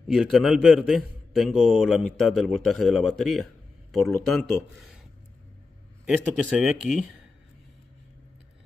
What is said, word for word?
y el canal verde tengo la mitad del voltaje de la batería. Por lo tanto, esto que se ve aquí